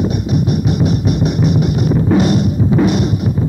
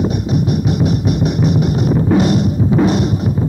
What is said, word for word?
(no speech)